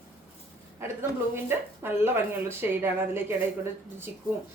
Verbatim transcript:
അടുത്തതും ബ്ലൂവിൻ്റെ നല്ല ഭംഗിയുള്ളൊരു ഷെയ്ഡാണ്. അതിലേക്ക് ഇടയിൽ കൂടെ ചിക്കും